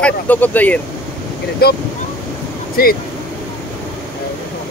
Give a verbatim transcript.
Dog of the year. Okay, dog. Sit.